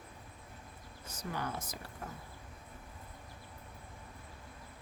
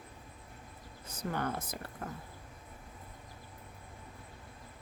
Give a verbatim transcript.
Смазка.